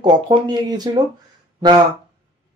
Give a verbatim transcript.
কখন নিয়ে গিয়েছিল না